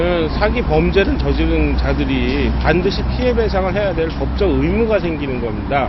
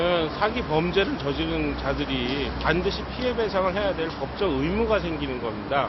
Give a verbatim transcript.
사기 범죄를 저지른 자들이 반드시 피해배상을 해야 될 법적 의무가 생기는 겁니다.